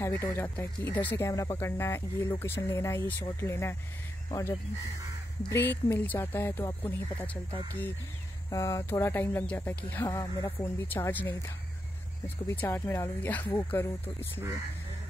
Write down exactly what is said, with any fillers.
habit हो जाता है कि इधर से कैमरा पकड़ना है, ये लोकेशन लेना है, ये शॉट लेना है, और जब ब्रेक मिल जाता है तो आपको नहीं पता चलता कि थोड़ा टाइम लग जाता है कि हाँ मेरा फ़ोन भी चार्ज नहीं था, इसको भी चार्ज में डालूँ या वो करूँ, तो इसलिए